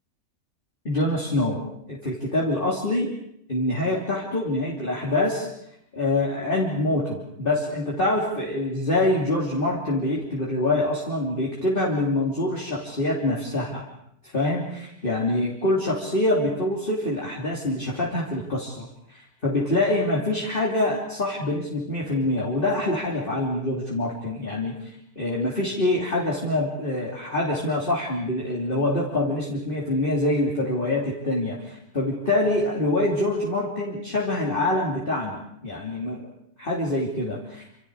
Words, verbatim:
جون سنو في الكتاب الأصلي النهاية بتاعته نهاية الأحداث آه، عند موته. بس أنت تعرف إزاي جورج مارتن بيكتب الرواية أصلا؟ بيكتبها من منظور الشخصيات نفسها، فاهم؟ يعني كل شخصية بتوصف الأحداث اللي شافتها في القصة، فبتلاقي ما فيش حاجة صح بنسبة مية في المية، وده أحلى حاجة في عالم جورج مارتن. يعني آه، مفيش ايه حاجه اسمها آه، حاجه اسمها صح ب- اللي هو دقه بنسبه مية في المية زي اللي في الروايات التانيه. فبالتالي روايه جورج مارتن شبه العالم بتاعنا، يعني م- حاجه زي كده.